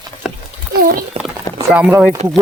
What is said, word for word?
আমরা ভাই পুকুর